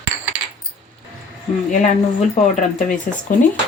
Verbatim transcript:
ఇలా నువ్వుల పౌడర్ అంతా వేసేసుకొని